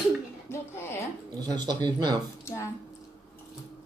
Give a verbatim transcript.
Look here. Is his head stuck in his mouth? Yeah.